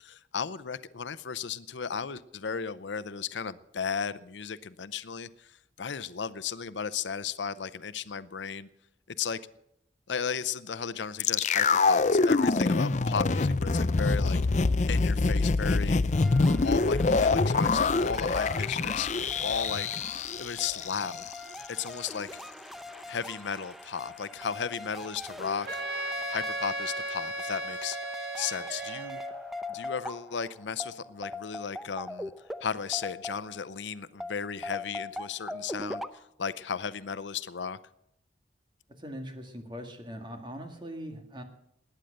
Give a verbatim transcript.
I would rec when I first listened to it, I was very aware that it was kinda bad music conventionally, but I just loved it. Something about it satisfied, like, an itch in my brain. It's like like like, it's the how the genre suggests hyperpop. It's everything about pop music, but it's, like, very, like, in your face, very all, like, all expressive, all the high pitchedness, all, like I mean, it's loud. It's almost like heavy metal pop, like how heavy metal is to rock, hyperpop is to pop, if that makes sense. Do you do you ever, like, mess with, like, really, like, um, how do I say it, genres that lean very heavy into a certain sound, like how heavy metal is to rock? That's an interesting question. And ho honestly, uh